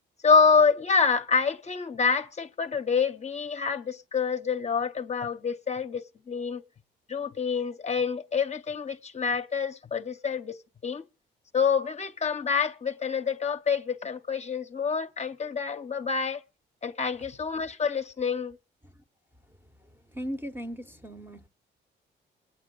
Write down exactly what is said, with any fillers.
So, yeah, I think that's it for today. We have discussed a lot about the self discipline, routines, and everything which matters for the self discipline. So, we will come back with another topic with some questions more. Until then, bye bye. And thank you so much for listening. Thank you, thank you so much.